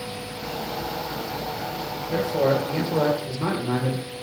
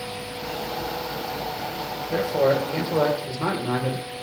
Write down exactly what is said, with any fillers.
Therefore, the intellect is not united